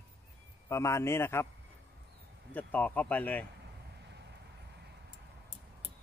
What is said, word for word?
ประมาณนี้นะครับผมจะต่อเข้าไปเลย